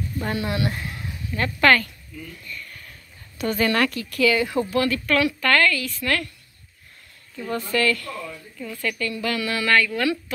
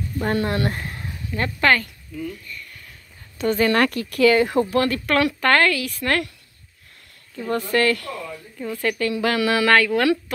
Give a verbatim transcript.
Banana, né, pai? Hum. Tô dizendo aqui que é o bom de plantar é isso, né? Que você, que você tem banana aí o ano todo.